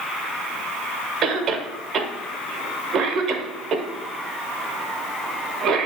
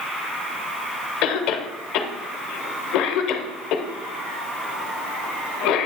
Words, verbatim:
(no speech)